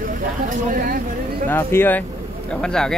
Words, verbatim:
Nào Thi ơi, chào khán giả.